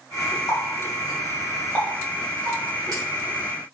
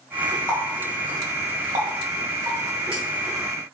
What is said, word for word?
(no speech)